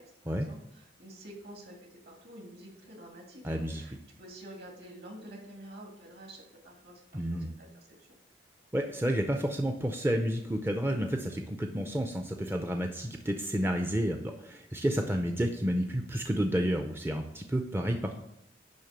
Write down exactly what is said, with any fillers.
par Ouais. exemple, une séquence répétée partout, une musique très dramatique. À la musique, oui. Tu peux aussi regarder l'angle de la caméra ou le cadrage, ça peut influencer Mmh influencer mh. ta perception. Ouais, c'est vrai que j'avais pas forcément pensé à la musique ou au cadrage, mais en fait, ça fait complètement sens, hein. Ça peut faire dramatique, peut-être scénarisé. Alors, est-ce qu'il y a certains médias qui manipulent plus que d'autres d'ailleurs, ou c'est un petit peu pareil partout?